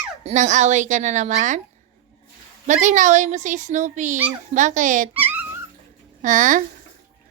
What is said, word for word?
Nang away ka na naman? Ba't inaway mo si Snoopy? Bakit? Ha?